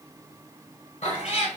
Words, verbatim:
(no speech)